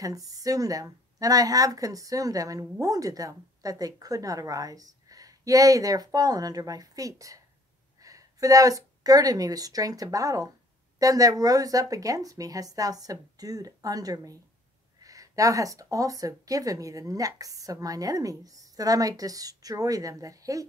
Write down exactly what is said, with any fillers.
consume them, and I have consumed them, and wounded them, that they could not arise. Yea, they are fallen under my feet. For thou hast girded me with strength to battle. Them that rose up against me hast thou subdued under me. Thou hast also given me the necks of mine enemies, that I might destroy them that hate